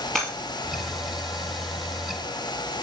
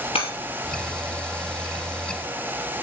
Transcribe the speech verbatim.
(no speech)